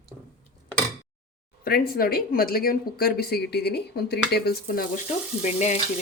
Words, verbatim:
Friends ನೋಡಿ, ಮೊದಲಿಗೆ ಒಂದು ಕುಕ್ಕರ್ ಬಿಸಿಗೆ ಇಟ್ಟಿದ್ದೀನಿ. ಒಂದು ತ್ರೀ ಟೇಬಲ್ ಸ್ಪೂನ್ ಆಗೋಷ್ಟು ಬೆಣ್ಣೆ ಹಾಕಿದ್ದೀನಿ.